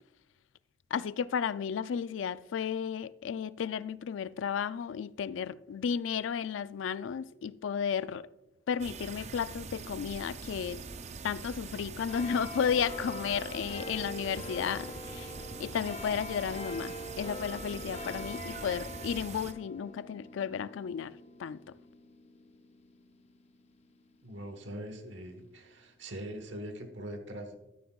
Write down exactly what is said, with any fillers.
Así que para mí la felicidad fue eh, tener mi primer trabajo y tener dinero en las manos y poder permitirme platos de comida que tanto sufrí cuando no podía comer eh, en la universidad y también poder ayudar a mi mamá. Esa fue la felicidad para mí y poder ir en bus y nunca tener que volver a caminar tanto. Wow, ¿sabes? Eh, sé- sabía que por detrás